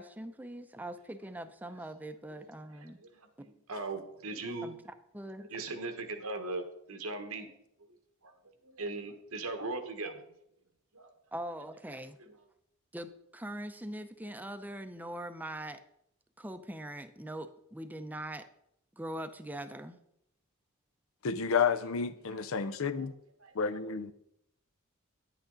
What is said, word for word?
Question, please. I was picking up some of it, but um. Uh, did you, your significant other, did y'all meet in, did y'all grow up together? Oh, okay. The current significant other nor my co-parent, nope, we did not grow up together. Did you guys meet in the same city where you